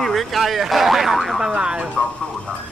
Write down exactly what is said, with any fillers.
อยู่ไกลอ่ะอันตราย